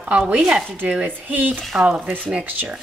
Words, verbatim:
All we have to do is heat all of this mixture.